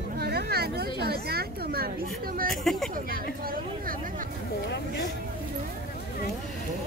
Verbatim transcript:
حالا هر دو ده تومن بیست تومن سی تومن کارمون همه